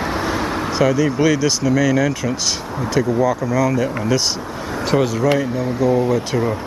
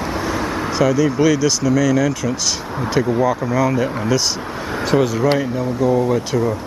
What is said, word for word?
So I do believe this is the main entrance. We'll take a walk around it on this towards the right, and then we'll go over to a